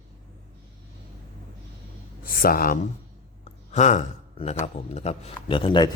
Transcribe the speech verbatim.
สาม ห้านะครับผมนะครับเดี๋ยวท่านใด